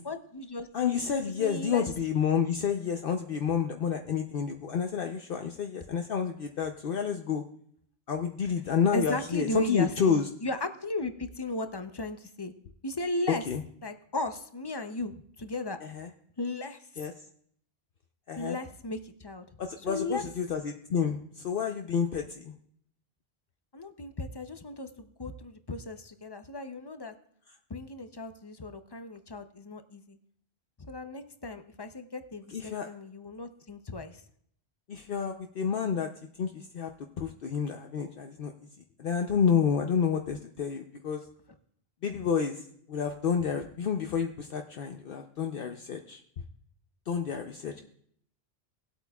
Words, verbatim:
What did you just And you say? said yes. Do you want to be a Let's mom? You said yes. I want to be a mom that- more than anything in the world. And I said, are you sure? And you said yes. And I said, I want to be a dad. So yeah, let's go. And we did it. And now you are exactly here. the way Something you you are saying. chose. You are actually repeating what I'm trying to say. You say less, Okay. like us, me and you together. Uh huh. Less, Yes. Uh huh. let's make a child. But So we're supposed to do it let's. as a team. So why are you being petty? I'm not being petty. I just want us to go through the process together so that you know that bringing a child to this world or carrying a child is not easy. So that next time, if I say get a If you're vasectomy, you will not think twice. if you're with a man that you think you still have to prove to him that having a child is not easy, then I don't know. I don't know what else to tell you because baby boys would have done their even before you people start trying, they would have done their research, done their research